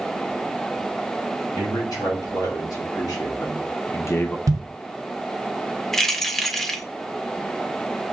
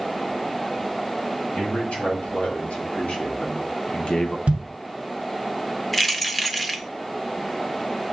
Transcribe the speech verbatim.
Ingrid tried politely to appreciate them and gave up.